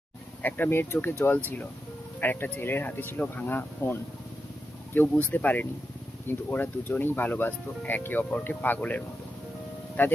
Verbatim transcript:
একটা মেয়ের চোখে জল ছিল, আর একটা ছেলের হাতে ছিল ভাঙা ফোন। কেউ বুঝতে পারেনি, কিন্তু ওরা দুজনেই ভালোবাসতো একে অপরকে পাগলের মতো।